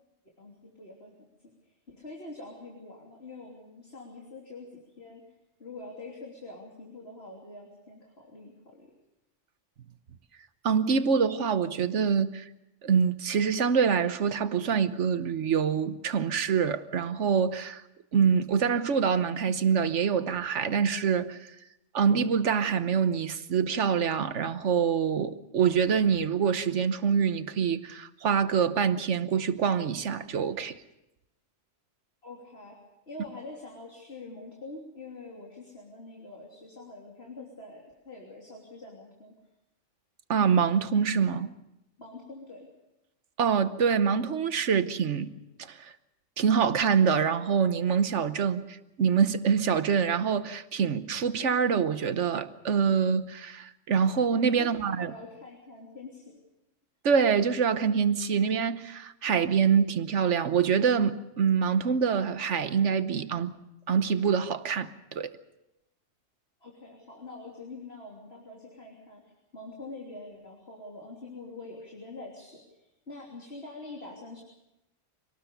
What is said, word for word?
给当梯度也会很近。你推荐去奥梯度玩吗？因为我们上尼斯只有几天，如果要逮顺去奥梯度的话，我就要提前考虑考虑。嗯，第一步的话，我觉得，嗯，其实相对来说，它不算一个旅游城市。然后，嗯，我在那儿住到蛮开心的，也有大海，但是，嗯，第一步的大海没有尼斯漂亮。然后，我觉得你如果时间充裕，你可以花个半天过去逛一下就 OK。OK，因为我还在想要去蒙通，因为我之前的那个学校还有个 campus 在，它有个校区在蒙通。啊，盲通是吗？盲通，对。哦，对，盲通是挺挺好看的，然后柠檬小镇，柠檬小小镇，然后挺出片儿的，我觉得，呃，然后那边的话，天气主要看一看天气。对，就是要看天气，那边海边挺漂亮，我觉得，嗯，盲通的海应该比昂昂提布的好看，对。OK，好，那我决定，那我们到时候去看一看芒通那边，然后昂提布如果有时间再去。那你去意大利打算去